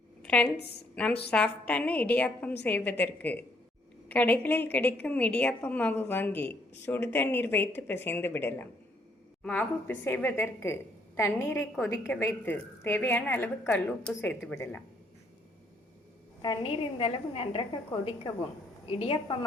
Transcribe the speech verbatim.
Friends, நாம் சாஃப்டான இடியாப்பம் செய்வதற்கு கடைகளில் கிடைக்கும் இடியாப்பம் மாவு வாங்கி சுடு தண்ணீர் வைத்து பிசைந்து விடலாம். மாவு பிசைவதற்கு தண்ணீரை கொதிக்க வைத்து தேவையான அளவு கல்லுப்பு சேர்த்து விடலாம். தண்ணீர் இந்த அளவு நன்றாக கொதிக்கவும் இடியாப்பம்